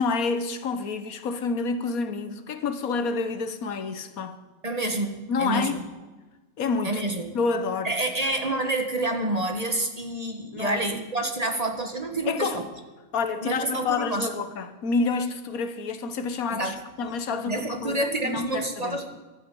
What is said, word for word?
Não é esses convívios com a família e com os amigos. O que é que uma pessoa leva da vida se não é isso, pá? É mesmo, é Não é? mesmo, É é muito mesmo. fixe, eu adoro. É, é- é uma maneira de criar memórias e, e Não olha, é? eu gosto de tirar fotos. Eu não tiro É muitas fotos, como. Olha, mas tiraste-me nessa altura palavras da gosto. boca. Milhões de fotografias, estão-me sempre a chamar de Exato. escrota, mas sabes o que é Nessa que eu altura tiramos não quero montes de saber. fotos